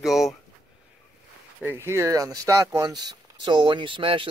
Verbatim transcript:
go right here on the stock ones. So when you smash